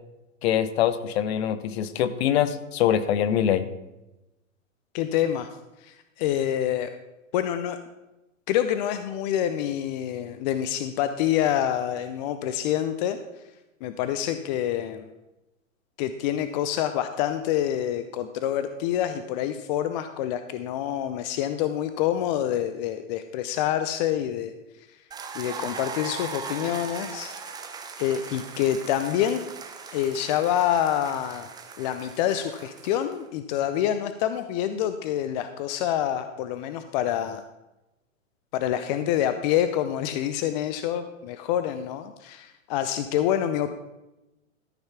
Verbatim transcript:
que he estado escuchando hoy en las noticias. ¿Qué opinas sobre Javier Milei? ¿Qué tema? Eh, bueno, no, creo que no es muy de mi, de mi simpatía el nuevo presidente. Me parece que, que tiene cosas bastante controvertidas y por ahí formas con las que no me siento muy cómodo de, de- de expresarse y de, y de compartir sus opiniones. Eh, y que también eh, ya va la mitad de su gestión y todavía no estamos viendo que las cosas, por lo menos para, para la gente de a pie, como le dicen ellos, mejoren, ¿no? Así que bueno, mi,